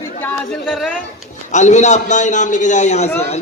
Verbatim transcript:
क्या हासिल कर रहे हैं? अलविना अपना इनाम लेके जाए यहाँ से।